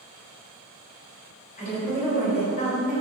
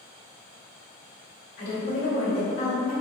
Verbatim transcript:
Ada pun wanita